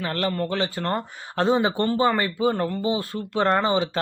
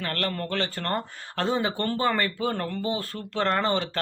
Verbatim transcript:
நல்ல முக லட்சணம். அதுவும் இந்த கொம்பு அமைப்பு ரொம்ப சூப்பரான ஒரு